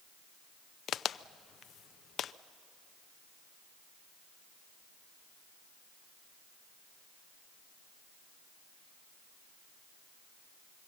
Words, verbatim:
(no speech)